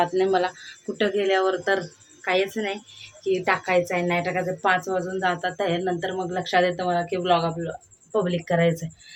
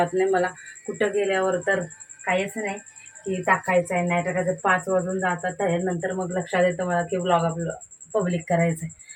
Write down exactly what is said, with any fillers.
नाही मला कुठं गेल्यावर तर काहीच नाही की टाकायचं आहे नाही टाकायचं. पाच वाजून जातात त्यानंतर मग लक्षात येतं मला की ब्लॉग आपलं पब्लिक करायचं आहे.